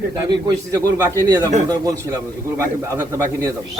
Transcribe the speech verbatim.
আমি কইছি যে গরু বাকি নিয়ে যাবো, বলছিলাম গরু বাকি আধারটা বাকি নিয়ে যাবো।